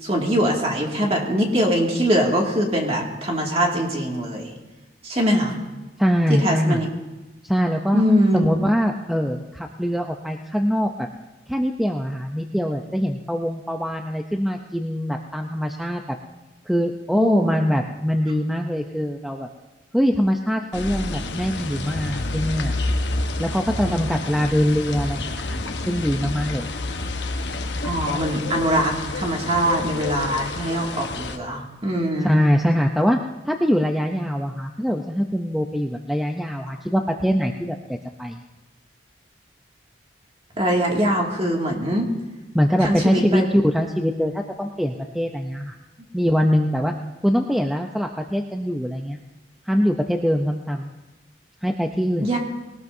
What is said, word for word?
ส่วนที่อยู่อาศัยอยู่แค่แบบนิดเดียวเองที่เหลือก็คือเป็นแบบธรรมชาติจริงๆเลยใช่ไหมคะใช่ที่แทสมาเนียใช่แล้วก็สมมติว่าเออขับเรือออกไปข้างนอกแบบแค่นิดเดียวอะค่ะนิดเดียวเลยจะเห็นปลาวงปลาวาฬอะไรขึ้นมากินแบบตามธรรมชาติแบบคือโอ้มันแบบมันดีมากเลยคือเราแบบเฮ้ยธรรมชาติเขายังแบบแน่นอยู่มากที่นี่แล้วเขาก็จะจำกัดเวลาเดินเรืออะไรซึ่งดีมากๆเลยอ๋อมันอนุรักษ์ธรรมชาติในเวลาให้เราออกเรืออืมใช่ใช่ค่ะแต่ว่าถ้าไปอยู่ระยะยาวอะค่ะถ้าเกิดจะให้คุณโบไปอยู่แบบระยะยาวค่ะคิดว่าประเทศไหนที่แบบอยากจะไประยะยาวคือเหมือนเหมือนกับแบบไปใช้ชีวิตอยู่ทั้งชีวิตเลยถ้าจะต้องเปลี่ยนประเทศอะไรเงี้ยค่ะมีวันหนึ่งแบบว่าคุณต้องเปลี่ยนแล้วสลับประเทศกันอยู่อะไรเงี้ยห้ามอยู่ประเทศเดิมซ้ำๆให้ไปที่อื่น